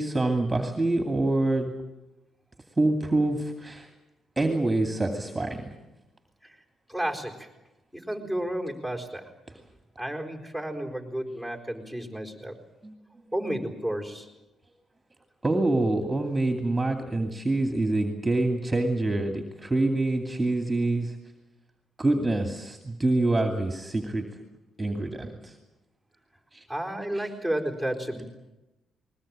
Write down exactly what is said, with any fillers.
some bustly or foolproof, anyways satisfying. Classic. You can't go wrong with pasta. I'm a big fan of a good mac and cheese myself. Homemade, of course. Oh, homemade mac and cheese is a game changer. The creamy, cheesy goodness. Do you have a secret ingredient? I like to add a touch of